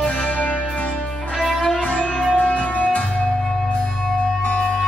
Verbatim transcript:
(no speech)